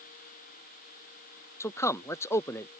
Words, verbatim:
So come, let's open it.